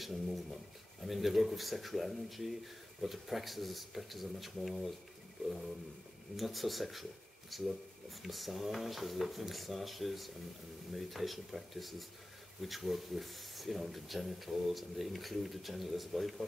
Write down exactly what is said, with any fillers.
movement. I mean, they work with sexual energy, but the practices practices are much more um, not so sexual. It's a lot of massage, there's a lot of massages and, and meditation practices which work with, you know, the genitals, and they include the genitals as a body part.